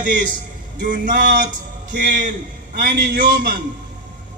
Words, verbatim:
this. Do not kill any human.